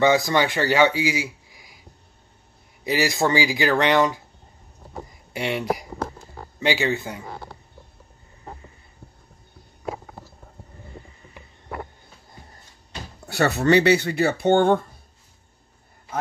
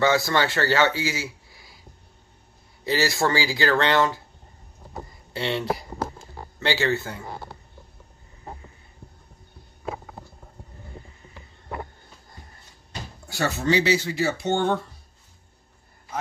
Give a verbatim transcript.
But I just want to show you how easy it is for me to get around and make everything. So for me, basically do a pour over.